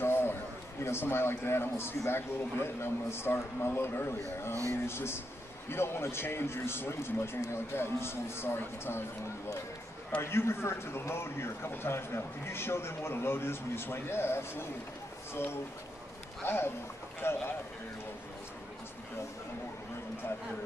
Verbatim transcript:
or, you know, somebody like that, I'm going to scoot back a little bit and I'm going to start my load earlier. I mean, it's just, you don't want to change your swing too much or anything like that. You just want to start at the time when you load. All right, you referred to the load here a couple times now. Can you show them what a load is when you swing? Yeah, absolutely. So I have kind of I have aerial load just because I'm more of a rhythm type area.